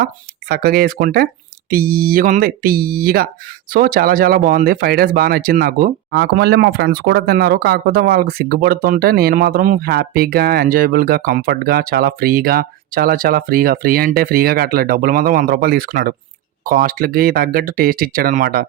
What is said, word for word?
చక్కగా వేసుకుంటే తీయగా ఉంది, తీయగా. సో చాలా చాలా బాగుంది. ఫ్రైడ్ రైస్ బాగా నచ్చింది నాకు. నాకు మళ్ళీ మా ఫ్రెండ్స్ కూడా తిన్నారు. కాకపోతే వాళ్ళకి సిగ్గుపడుతుంటే నేను మాత్రం హ్యాపీగా, ఎంజాయబుల్గా, కంఫర్ట్గా, చాలా ఫ్రీగా, చాలా చాలా ఫ్రీగా, ఫ్రీ అంటే ఫ్రీగా కట్టలేదు, డబ్బులు మాత్రం వంద రూపాయలు తీసుకున్నాడు. కాస్ట్లకి తగ్గట్టు టేస్ట్ ఇచ్చాడు అనమాట.